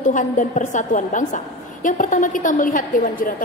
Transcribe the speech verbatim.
Tuhan dan persatuan bangsa. Yang pertama kita melihat Dewan Jurnal